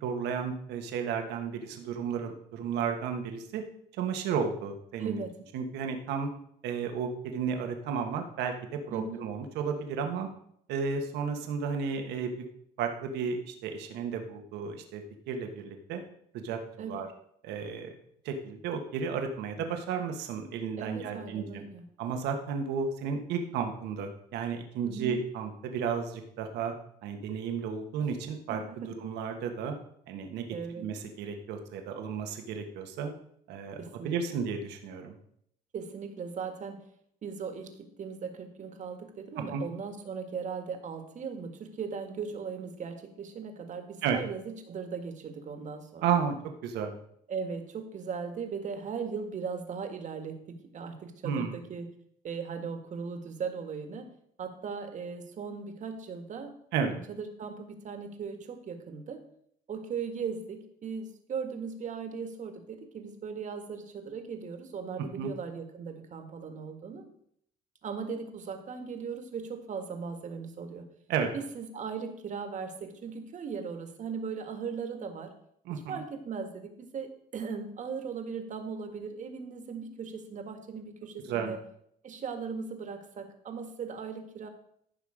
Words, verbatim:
zorlayan, eee, şeylerden birisi, durumların durumlardan birisi çamaşır oldu senin Evet. için. Çünkü, hani, tam, eee, o kirini arıtamamak belki de Hı hı. problem olmuş olabilir ama, eee, sonrasında, hani, eee, bir farklı bir, işte, eşinin de bulduğu, işte, fikirle birlikte sıcak Evet. sular, eee, şekilde o kiri arıtmayı da başarmışsın elinden Evet, aynen geldiğince. öyle. Ama zaten bu senin ilk kampındı. Yani Hı hı. ikinci kampta birazcık daha, hani, deneyimli olduğun için farklı durumlarda da, hani, ne Evet. getirilmesi gerekiyorsa ya da alınması gerekiyorsa, eee, Kesinlikle. alabilirsin diye düşünüyorum. Kesinlikle. Zaten biz o ilk gittiğimizde kırk gün kaldık dedim Hı ama hı. ondan sonraki herhâlde altı yıl mı Türkiye'den göç olayımız gerçekleşene kadar biz her Evet. yazı çadırda geçirdik ondan sonra. A! Çok güzel. Evet, çok güzeldi ve de her yıl biraz daha ilerlettik artık Hımm. çadırdaki, eee, hani, o kurulu düzen olayını. Hatta, eee, son birkaç yılda, Evet. eee, çadır kampı bir tane köye çok yakındı. O köyü gezdik. Biz gördüğümüz bir aileye sorduk. Dedik ki biz böyle yazları çadıra geliyoruz. Onlar Hı da hı. biliyorlar yakında bir kamp alanı olduğunu. Ama dedik uzaktan geliyoruz ve çok fazla malzememiz oluyor. Evet. Biz size aylık kira versek çünkü köy yeri orası, hani, böyle ahırları da var. Hı Hiç hı. fark etmez dedik. Bize ahır olabilir, dam olabilir, evinizin bir köşesinde, bahçenin bir Çok güzel. köşesinde eşyalarımızı bıraksak ama size de aylık kira